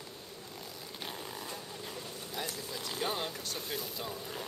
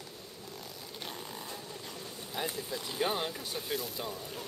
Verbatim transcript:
Ah, c'est fatigant hein, quand ça fait longtemps. Hein.